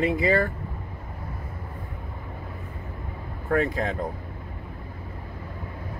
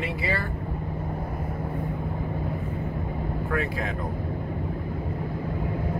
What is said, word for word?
Here, crank handle.